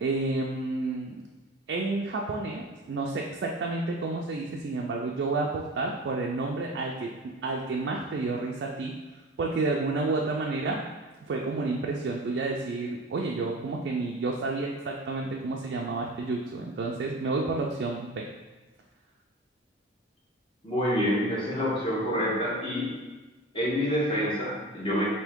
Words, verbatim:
Em, en japonés, no sé exactamente cómo se dice, sin embargo, yo voy a apostar por el nombre al que, al que más te dio risa a ti, porque de alguna u otra manera fue como una impresión tuya decir, oye, yo como que ni yo sabía exactamente cómo se llamaba este jutsu. Entonces me voy por la opción P. Muy bien, esa es la opción correcta y en mi defensa, yo me